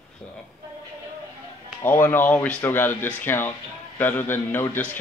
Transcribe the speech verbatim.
So, all in all, we still got a discount. Better than no discount.